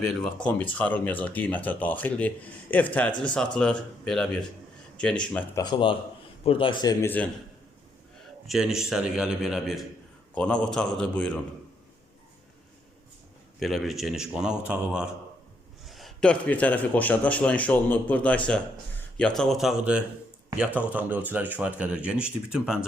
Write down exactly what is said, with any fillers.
və kombi çıxarılmayacaq qiymətə daxildir. Ev təcili satılır. Belə bir geniş mətbəxi var. Burada isə evimizin geniş səliqəli belə bir qonaq otağıdır. Buyurun. Belə bir geniş qonaq otağı var. Dörd bir tərəfi qoşadaşla inşa olunub. Burada isə yataq otağıdır. Yataq otağında ölçüləri kifayət qədər genişdir. Bütün pəncərələr